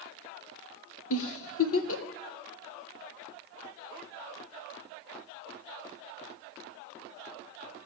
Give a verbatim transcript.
(no speech)